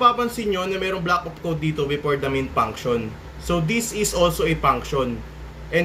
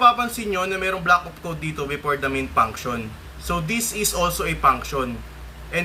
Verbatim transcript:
papansin nyo na mayroong block of code dito before the main function. So this is also a function.